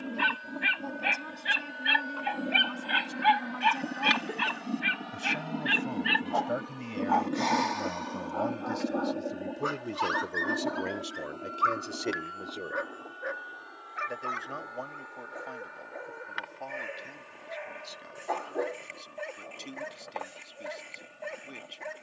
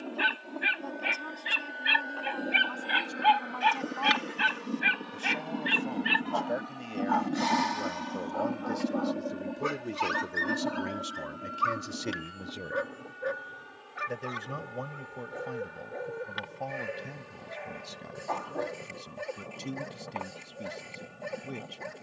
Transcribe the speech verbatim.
Look, it's much cheaper than the much cheaper than my technology. A shining fog was darkening the air and covered the ground for a long distance as the reported result of a recent rainstorm at Kansas City, Missouri. That there is not one report findable of a fall of tadpoles from the sky, present, but two distinct species, which,